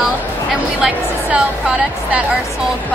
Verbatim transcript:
and we like to sell products that are sold by